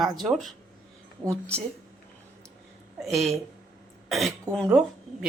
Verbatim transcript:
গাজর, উচ্ছে, এ কুমড়ো,